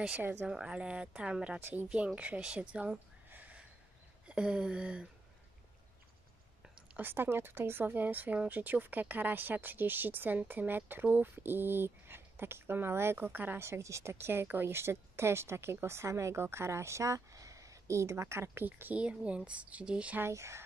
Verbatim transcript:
siedzą, ale tam raczej większe siedzą. Yy... Ostatnio tutaj złowiłem swoją życiówkę karasia trzydzieści centymetrów i takiego małego karasia, gdzieś takiego, jeszcze też takiego samego karasia i dwa karpiki, więc dzisiaj